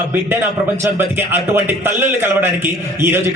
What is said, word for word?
బిడ్డ నా ప్రపంచాన్ని బతికే అటువంటి తల్లుల్ని కలవడానికి ఈ రోజు